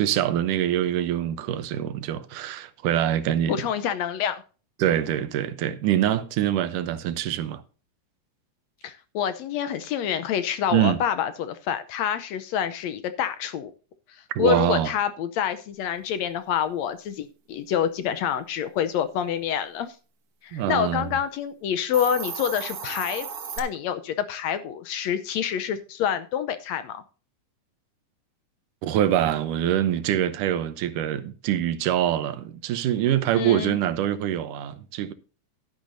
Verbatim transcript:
最小的那个也有一个游泳课，所以我们就回来赶紧补充一下能量。对对对对，你呢？今天晚上打算吃什么？我今天很幸运可以吃到我爸爸做的饭，嗯、他是算是一个大厨。不过如果他不在新西兰这边的话，我自己就基本上只会做方便面了。嗯、那我刚刚听你说你做的是排骨，那你有觉得排骨是其实是算东北菜吗？不会吧，我觉得你这个太有这个地域骄傲了，就是因为排骨我觉得哪都会有啊，嗯、这个